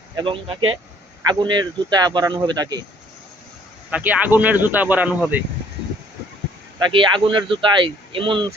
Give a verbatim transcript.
এবং তাকে আগুনের জুতা পরানো হবে, তাকে তাকে আগুনের জুতা পরানো হবে তাকে আগুনের জুতায় এমন